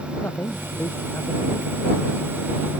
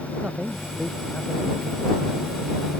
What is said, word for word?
Okay. Okay. Okay.